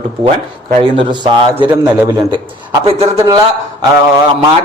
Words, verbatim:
പോകാൻ കഴിയുന്ന ഒരു സാഹചര്യം നിലവിലുണ്ട്. അപ്പൊ ഇത്തരത്തിലുള്ള